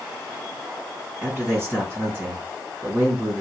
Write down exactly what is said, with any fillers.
After they stopped hunting, the wind blew the